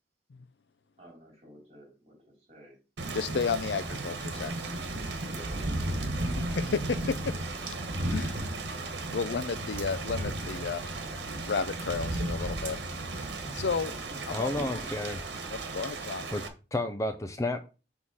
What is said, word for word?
I'm not sure what to, what to say. Just stay on the agriculture section. We'll limit the, uh, limit the, uh, rabbit trails in a little bit. So, hold on, Shannon. We're talking about the snap